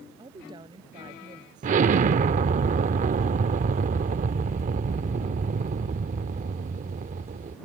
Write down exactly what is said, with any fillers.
I'll be down in five minutes.